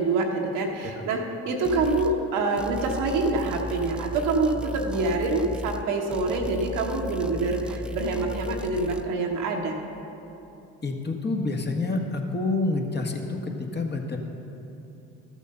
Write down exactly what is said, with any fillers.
dua gitu kan. Nah, itu kamu, eee, ngecas lagi nggak H P-nya? Atau kamu tetap biarin sampai sore, jadi kamu bener-bener berhemat-hemat dengan baterai yang ada? Itu tuh biasanya aku ngecas itu ketika bater